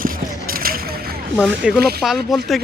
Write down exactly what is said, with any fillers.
মানে এগুলো পাল বলতে